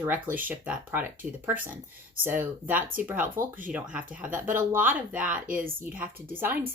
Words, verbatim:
directly ship that product to the person. So that's super helpful because you don't have to have that. But a lot of that is you'd have to design